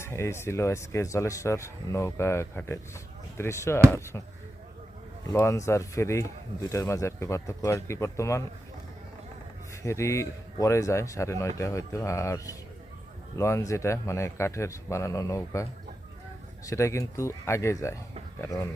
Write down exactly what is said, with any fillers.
এই ছিল আজকে জলেশ্বর নৌকা ঘাটের দৃশ্য। আর লঞ্চ আর ফেরি দুইটার মাঝে আর কি পার্থক্য আর কি, বর্তমান ফেরি পরে যায় সাড়ে নয়টা হয়তো, আর লঞ্চ যেটা মানে কাঠের বানানো নৌকা সেটা কিন্তু আগে যায়, কারণ